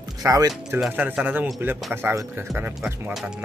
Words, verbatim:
sawit, jelas di sana tuh mobilnya bekas sawit guys, karena bekas muatan.